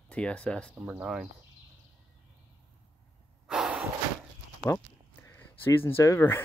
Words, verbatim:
T S S number nines. Well, season's over.